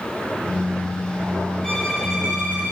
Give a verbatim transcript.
(no speech)